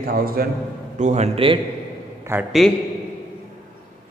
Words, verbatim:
thousand two hundred thirty